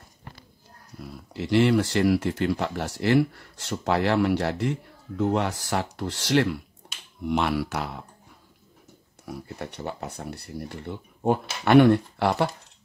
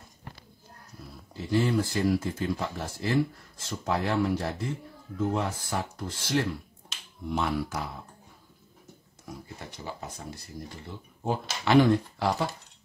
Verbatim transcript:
Ini mesin T V empat belas in supaya menjadi dua puluh satu slim. Mantap. Nah, kita coba pasang di sini dulu. Oh, anu nih, apa?